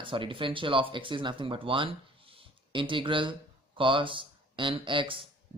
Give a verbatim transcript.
sorry differential of x is nothing but one, integral cos nx